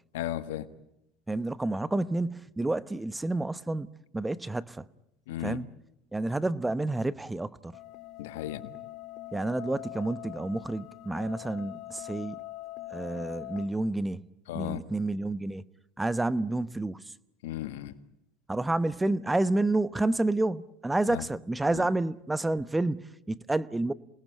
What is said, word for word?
ايوه فاهم. فاهمني؟ رقم واحد. رقم اتنين، دلوقتي السينما اصلا ما بقتش هادفه. فاهم؟ امم. يعني الهدف بقى منها ربحي اكتر. دي حقيقة. يعني انا دلوقتي كمنتج او مخرج معايا مثلا سي مليون جنيه، من اه. اتنين مليون جنيه، عايز اعمل بيهم فلوس. امم. هروح اعمل فيلم عايز منه خمسة مليون، انا عايز اه. اكسب، مش عايز اعمل مثلا فيلم يتقال